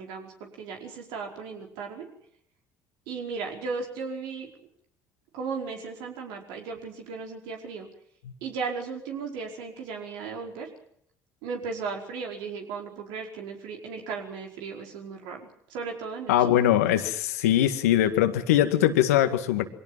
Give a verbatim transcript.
digamos, porque ya, y se estaba poniendo tarde. Y mira, yo, yo viví como un mes en Santa Marta y yo al principio no sentía frío. Y ya los últimos días en que ya me iba a devolver, me empezó a dar frío. Y yo dije, wow, no puedo creer que en el, frío, en el calor me dé frío, eso es muy raro. Sobre todo en el Ah, sur. bueno, es, sí, sí, de pronto es que ya tú te empiezas a acostumbrar.